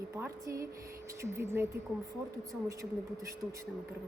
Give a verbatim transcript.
партії, щоб віднайти комфорт у цьому, щоб не бути штучними.